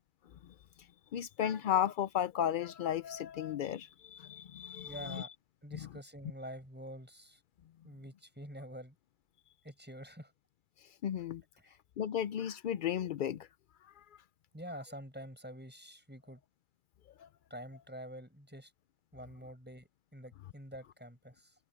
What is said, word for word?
We spent half of our college life sitting there. Yeah, discussing life goals which we never achieved. Mhm. But at least we dreamed big. Yeah, sometimes I wish we could time travel just one more day in the in that campus.